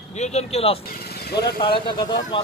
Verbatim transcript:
नियोजन केलं असतं. टाळ्याचा गजरात